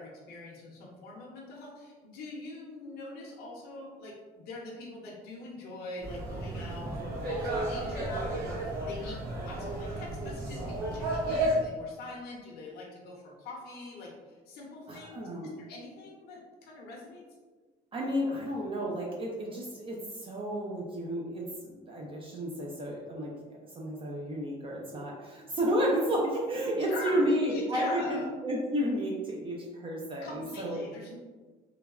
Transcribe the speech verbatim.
experiencing some form of mental health. Do you notice also, like, they're the people that do enjoy, like, going out for cozy trips, they eat lots of, like, text messages, people checking in, are they more silent, do they like to go for coffee, like, simple things? Is there anything that kinda resonates? I mean, I don't know, like, it it just it's so un it's I I shouldn't say so, I'm like, something's either unique or it's not. So it's like, it's Sure, unique, I think yeah. it's it's unique to each person, so Completely, there's n